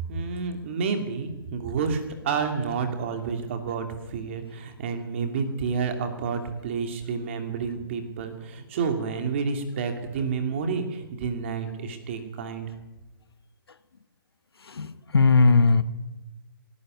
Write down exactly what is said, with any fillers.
Mm, maybe ghosts are not always about fear, and maybe they are about place remembering people. So when we respect the memory, the night stay kind. Hmm.